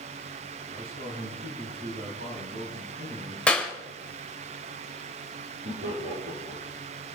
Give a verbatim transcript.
I saw him peeking through that bottom broken thing.